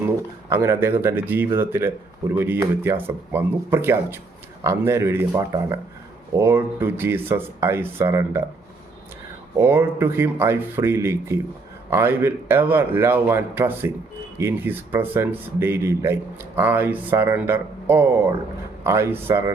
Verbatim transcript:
അങ്ങനെ അദ്ദേഹം തൻ്റെ ജീവിതത്തിൽ ഒരു വലിയ വ്യത്യാസം വന്നു പ്രഖ്യാപിച്ചു. അന്നേരം എഴുതിയ പാട്ടാണ് all to Jesus I surrender, all to him I freely give, I will ever love and trust him in his presence daily life, I surrender all, I surrender